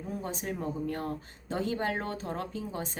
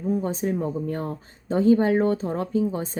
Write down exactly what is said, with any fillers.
운 것을 먹으며 너희 발로 더럽힌 것을